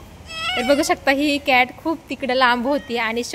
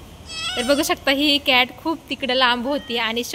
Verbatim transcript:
तर बघू शकता ही कॅट खूप तिकडे लांब होती आणि